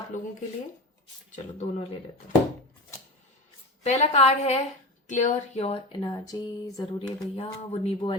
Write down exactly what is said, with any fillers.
आप लोगों के लिए। चलो दोनों ले लेते हैं। पहला कार्ड है क्लियर योर एनर्जी। जरूरी है भैया, वो नींबू वाली